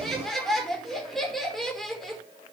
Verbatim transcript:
(no speech)